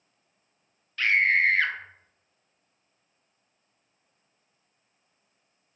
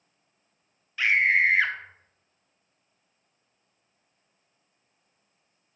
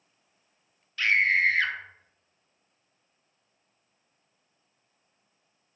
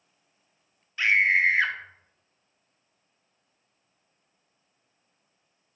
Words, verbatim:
(no speech)